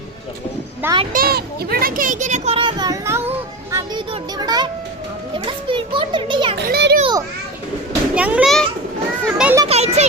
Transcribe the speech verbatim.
ഇവിടെ കേക്കിനെ കുറെ വെള്ളവും അത് ഇതുണ്ട്. ഇവിടെ ഇവിടെ സ്പീഡ് ബോട്ട് ഉണ്ട്. ഞങ്ങളൊരു ഞങ്ങള് ഫുഡെല്ലാം കഴിച്ചു